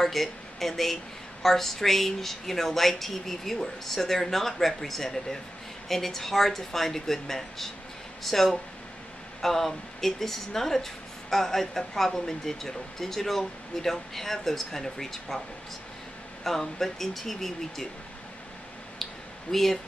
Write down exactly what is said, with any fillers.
target, and they are strange, you know, light T V viewers. So they're not representative, and it's hard to find a good match. So um, it, this is not a, a, a problem in digital. Digital, we don't have those kind of reach problems. Um, but in T V we do. We have